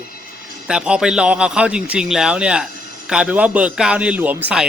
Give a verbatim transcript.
แต่พอไปลองเอาเข้าจริงๆแล้วเนี่ยกลายเป็นว่าเบอร์เก้านี่หลวมใส่